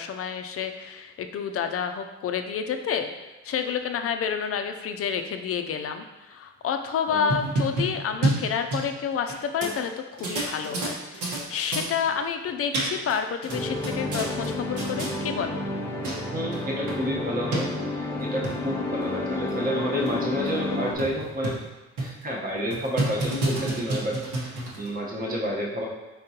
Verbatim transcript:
সময় এসে একটু যা যা হোক করে দিয়ে যেতে, সেগুলোকে না হয় বেরোনোর আগে ফ্রিজে রেখে দিয়ে গেলাম। অথবা যদি আমরা ফেরার পরে কেউ আসতে পারে তাহলে তো খুবই ভালো হয়। সেটা আমি একটু দেখছি পাড় প্রতিবেশীর থেকে খোঁজ খবর করে, কি বলো? এটা খুবই ভালো হয়, এটা খুব ভালো হয়। তাহলে আমাদের মাঝে মাঝে আর যাই হোক মানে হ্যাঁ বাইরের খাবার হয়তো খুব হেলদি নয়, বাট মাঝে মাঝে বাইরের খাবার